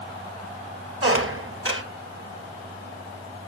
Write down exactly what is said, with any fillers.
(no speech)